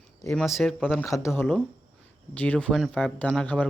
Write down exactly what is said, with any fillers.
এই মাছের প্রধান খাদ্য হলো জিরো পয়েন্ট ফাইভ দানা খাবার